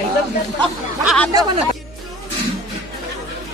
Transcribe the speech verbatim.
Ada mana?